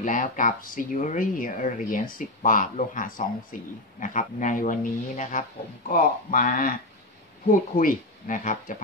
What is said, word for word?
แล้วกับซีรีส์เหรียญสิบบาทโลหะสองสีนะครับในวันนี้นะครับผมก็มาพูดคุยนะครับจะ